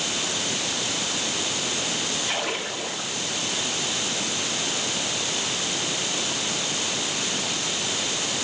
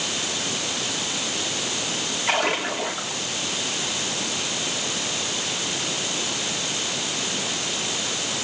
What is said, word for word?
(no speech)